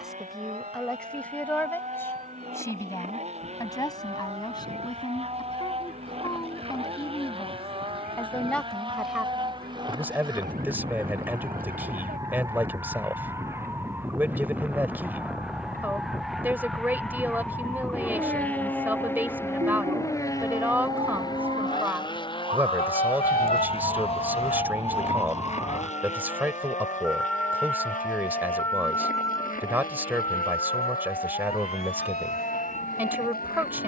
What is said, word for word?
ask of you, Alexei Fyodorovich," she began, addressing Alyosha with an apparently calm and even voice, as though nothing had happened. It was evident that this man had entered with a key, and like himself. Who had given him that key? Oh, there's a great deal of humiliation and self-abasement about it, but it all comes from pride. However, the solitude in which he stood was so strangely calm that this frightful uproar, close and furious as it was, did not disturb him by so much as the shadow of a misgiving. And to reproach him